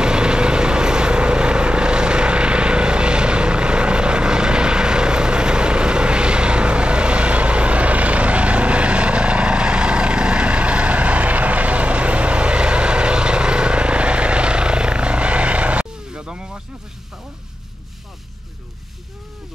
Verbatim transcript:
Wiadomo właśnie, co się stało?